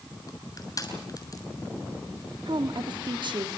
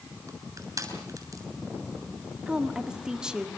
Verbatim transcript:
Um, I was speechless.